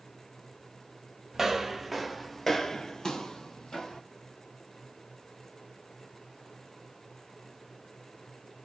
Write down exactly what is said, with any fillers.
(no speech)